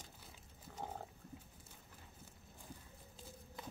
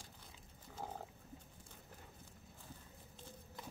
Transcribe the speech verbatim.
(no speech)